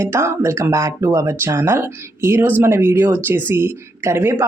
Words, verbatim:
Welcome back to our channel. ఈరోజు మన video వచ్చేసి కరివేపాకు